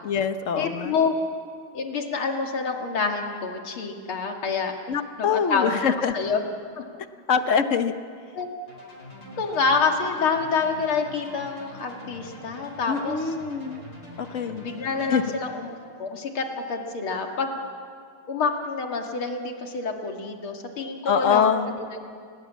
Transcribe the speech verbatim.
Yes, oo Eh, nga. nung imbes na almusal ang unahin ko, chika kaya Naku! napatawag ako sa'yo. Okey. Ito nga, kasi dami-dami ko nakikitang artista tapos Mm, okey. bigla na lang silang umuusbong, sikat agad sila. 'Pag umacting naman sila hindi pa sila pulido, sa tingin ko wala pa Oo. talagang